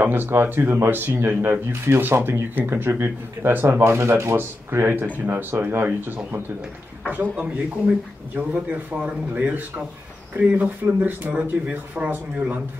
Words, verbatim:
youngest guy to the most senior, you know, if you feel something you can contribute, that's an environment that was created, you know, so, you know, you just help them to that. Marcel, um, jy kom met jou wat ervaring, leierskap, kry jy nog vlinders nou dat jy weer gevra is om jou land